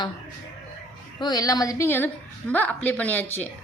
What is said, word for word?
ஓ எல்லா மதிப்பையும் இங்கே வந்து நம்ம அப்ளை பண்ணியாச்சு.